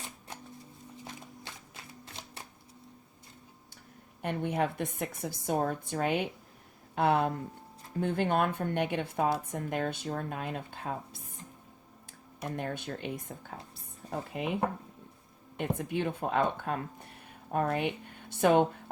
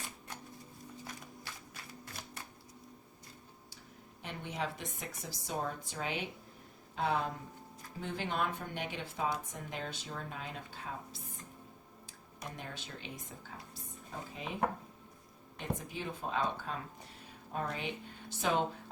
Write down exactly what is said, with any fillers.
And we have the Six of Swords, right? Um, moving on from negative thoughts, and there's your Nine of Cups. And there's your Ace of Cups, okay? It's a beautiful outcome, all right? So